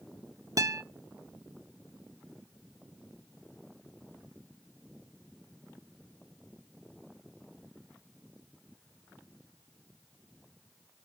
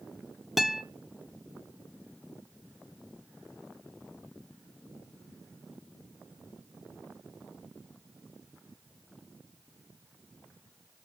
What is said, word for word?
(no speech)